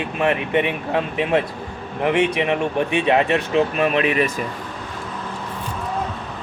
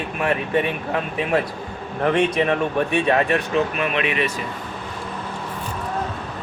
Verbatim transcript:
માં રિપેરિંગ કામ તેમજ નવી ચેનલો બધી જ હાજર સ્ટોકમાં મળી રહેશે।